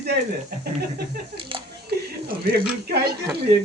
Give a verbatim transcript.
We're good guys.